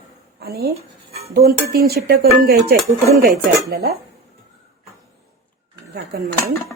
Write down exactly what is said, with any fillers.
आणि दोन ते तीन शिट्ट्या करून घ्यायच्या आहेत, उकळून घ्यायचं आहे आपल्याला झाकण मारून.